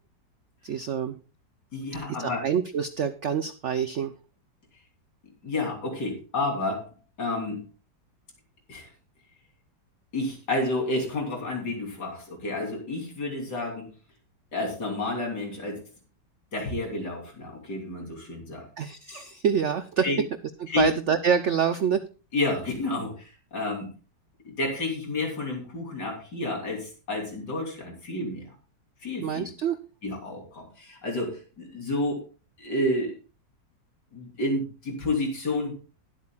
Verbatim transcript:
Dieser Ja, dieser aber Einfluss der ganz Reichen. Ja, okay, aber, ähm ich also, es kommt drauf an, wen du fragst, okay? Also, ich würde sagen, als normaler Mensch, als Dahergelaufener, okay, wie man so schön sagt, Ja, da kriege wir sind beide kriege Dahergelaufene. ja, genau. Ähm, da kriege ich mehr von dem Kuchen ab hier als als in Deutschland, viel mehr. Viel, viel. Meinst du? Ja, oh, komm. Also, so, äh, in die Position